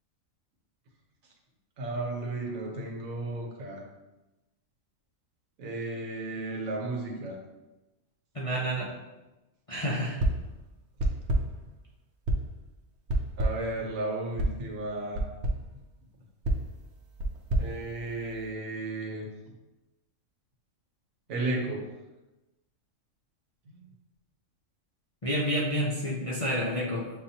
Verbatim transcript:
Hablo y no tengo boca. Eh, la música. No, no, no. A ver, la última. Eh, el eco. Bien, bien, bien, sí, esa era, eco.